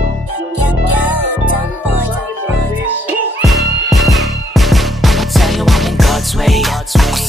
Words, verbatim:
I'ma tell you I'm in God's way.